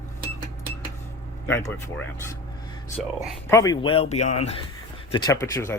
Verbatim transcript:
nine point four amps. So probably well beyond the temperatures I